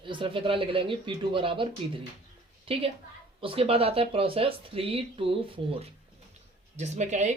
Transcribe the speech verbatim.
इस तरफ इतना लिख लेंगे पी टू बराबर पी थ्री, ठीक है। उसके बाद आता है प्रोसेस थ्री टू फोर, जिसमें क्या है